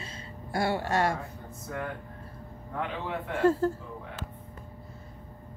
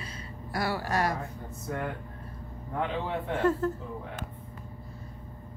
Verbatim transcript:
Oh, F. Alright, that's set. Not O F F. O F.